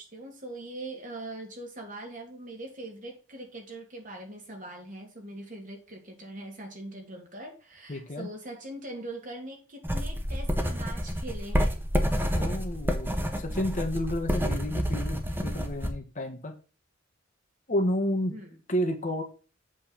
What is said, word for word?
पूछती हूँ। सो ये अ, जो सवाल है वो मेरे फेवरेट क्रिकेटर के बारे में सवाल है। सो मेरे फेवरेट क्रिकेटर है सचिन तेंदुलकर। ठीक है। सो सचिन तेंदुलकर ने कितने टेस्ट मैच खेले हैं? ओह, सचिन तेंदुलकर वैसे मेरी भी फेवरेट क्रिकेटर रहे हैं एक टाइम पर। उन्होंने के रिकॉर्ड